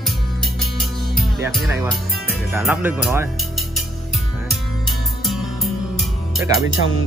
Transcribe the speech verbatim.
Đẹp như này mà. Đây, cả lắp lưng của nó này. Đấy. Tất cả bên trong